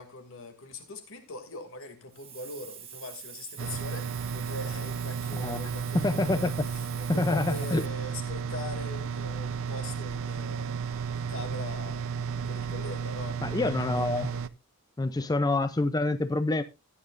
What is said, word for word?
con, con il sottoscritto, io magari propongo a loro di trovarsi una sistemazione e scartare un posto in camera con il collega, no? Ma io non ho, non ci sono assolutamente problemi.